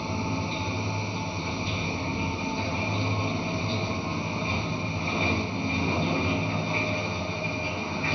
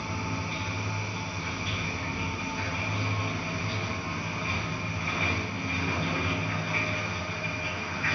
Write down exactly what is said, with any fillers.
(no speech)